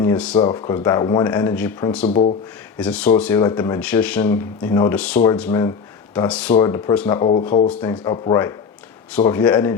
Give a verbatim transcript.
yourself, because that one energy principle is associated like the magician, you know, the swordsman, the sword, the person that holds things upright. So if your energy